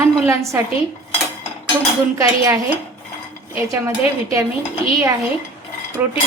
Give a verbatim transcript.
लहान मुलांसाठी खूप गुणकारी आहे. याच्यामध्ये व्हिटॅमिन ई आहे, प्रोटीन